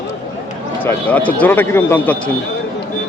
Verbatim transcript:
আচ্ছা জোড়াটা কিরকম দাম চাচ্ছেন?